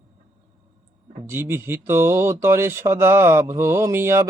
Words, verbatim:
জীবিত তরে সদা ভ্রমিয়া